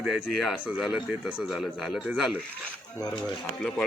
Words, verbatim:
द्यायची हे असं झालं ते तसं झालं झालं ते झालं बरोबर आपलं